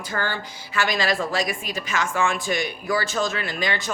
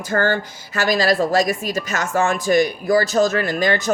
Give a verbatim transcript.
term, having that as a legacy to pass on to your children and their children.